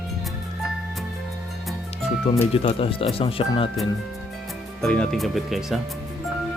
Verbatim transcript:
So ito medyo tataas-taas ang shock natin. Try natin kabit guys ha.